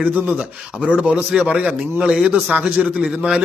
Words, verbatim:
എഴുതുന്നത്. അവരോട് പൗലോസ് പറയുക, നിങ്ങൾ ഏത് സാഹചര്യത്തിൽ ഇരുന്നാലും